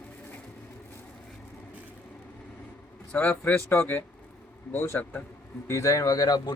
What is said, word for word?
सगळा fresh stock आहे, बघू शकता. डिझाईन वगैरे